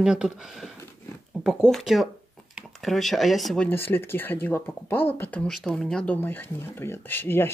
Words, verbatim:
У меня тут упаковки. Короче, а я сегодня слитки ходила, покупала, потому что у меня дома их нету. Я, я